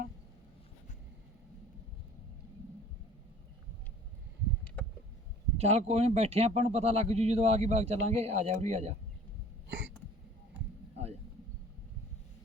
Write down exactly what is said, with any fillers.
ਚੱਲ ਕੋਈ ਨਹੀਂ, ਬੈਠੇ ਆਪਾਂ ਨੂੰ ਪਤਾ ਲੱਗ ਜੂ ਜਦੋਂ ਆ ਗਈ ਬਾਗ ਚੱਲਾਂਗੇ। ਆ ਜਾ ਉਰੀ ਆ ਜਾ।